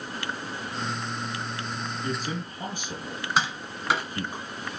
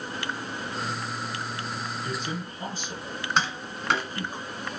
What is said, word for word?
It's impossible.